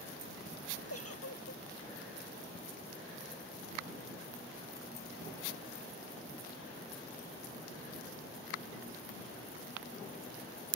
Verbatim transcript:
(no speech)